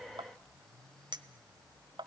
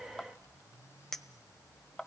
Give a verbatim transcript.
(no speech)